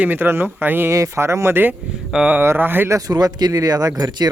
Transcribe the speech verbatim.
मित्रांनो आणि फार्ममध्ये राहायला सुरुवात केलेली आहे आता घरची